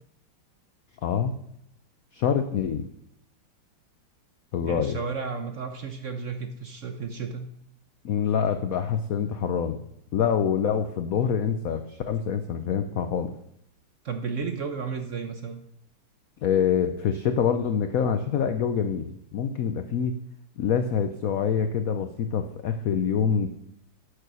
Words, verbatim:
اه، شهر اتنين يعني فبراير. الشوارع ما تعرفش تمشي فيها بجاكيت في الش... في الشتاء. م، لا، تبقى حاسس ان انت حران. لا، ولا وفي الظهر انسى، في الشمس انسى، مش هينفع خالص. طب بالليل الجو بيبقى عامل ازاي مثلا؟ آه، في الشتاء برضه بنتكلم عن الشتاء، لا الجو جميل، ممكن يبقى فيه لسعة سقوعية كده بسيطة في آخر اليوم.